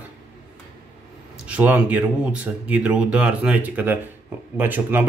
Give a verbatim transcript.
шланги рвутся, гидроудар, знаете, когда бачок набрал,